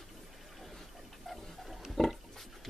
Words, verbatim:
(no speech)